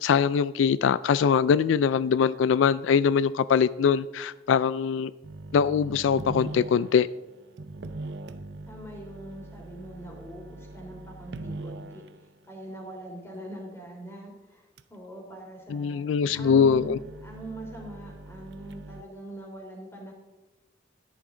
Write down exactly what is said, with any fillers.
sayang yung kita. Kaso nga gano'n yung naramdaman ko naman, ayun naman yung kapalit nun, parang nauubos ako pakonti-konti. Tama yung sabi mo, nauubos ka ng pakonti-konti, kaya nawalan ka na ng gana. Oo, para sa Hmm, ang siguro. ang masama, ang talagang nawalan pa ng